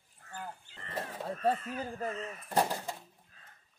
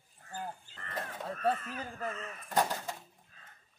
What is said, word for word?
அதுதான் சீவனுக்கு தான் அது